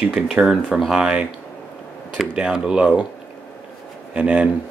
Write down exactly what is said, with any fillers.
You can turn from high to down to low, and then